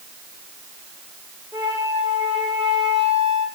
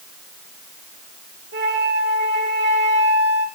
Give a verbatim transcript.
(no speech)